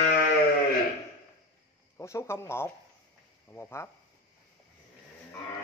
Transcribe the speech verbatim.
Con số không một, một Pháp.